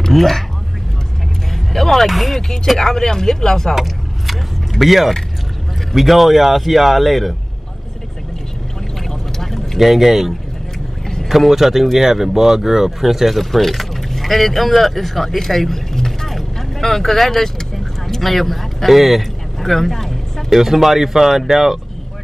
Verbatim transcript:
That's why like you can you take all of them lip gloss off. But yeah, we go, y'all. See y'all later. Gang gang. Come on, what y'all think we can have in boy, girl, princess, or prince? And it, um, look, it's gonna, it's like, um, cause I just, yeah, girl. If somebody find out